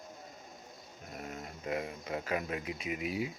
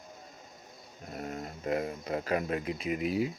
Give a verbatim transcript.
bahkan bagi diri